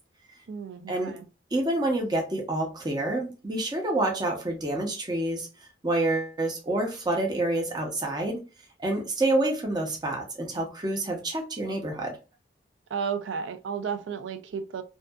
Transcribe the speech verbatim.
Hmm, And okay. even when you get the all clear, be sure to watch out for damaged trees, wires, or flooded areas outside and stay away from those spots until crews have checked your neighborhood. Okay. I'll definitely keep those